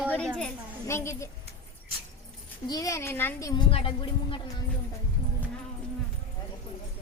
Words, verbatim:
గురించి నేను గిదే నంది ముంగట గుడి ముంగట నంది ఉంటుంది